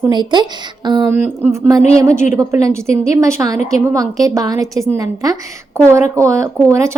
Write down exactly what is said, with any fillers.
చేసుకుని అయితే మను ఏమో జీడిపప్పులు నంచుతుంది, మా షానుకి ఏమో వంకాయ బాగా నచ్చేసిందంట. కూర కూర